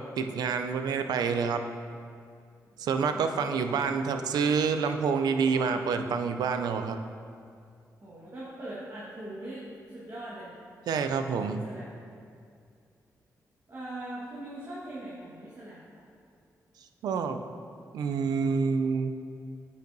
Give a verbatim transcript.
ติดงานไม่ได้ไปเลยครับส่วนมากก็ฟังอยู่บ้านถ้าซื้อลำโพงดีๆมาเปิดฟังอยู่บ้านเอาครับโอ้ก็เปิดอัดหูนี่สุดยอดเลยใช่ครับผมมิสแลมเอ่อคุณยูชอบเพลงไหนของมิสแลมชอบอืม